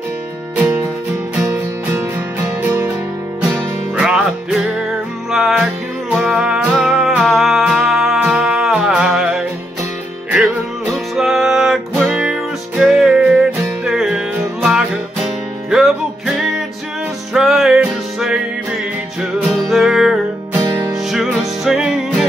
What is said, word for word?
Right there in black and white, it looks like we were scared to death, like a couple kids just trying to save each other. Should have seen